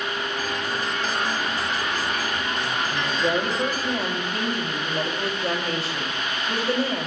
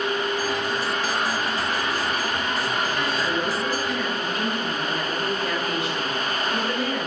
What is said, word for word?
Ready for the command of the medical examination. Is the man